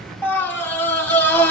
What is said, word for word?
(no speech)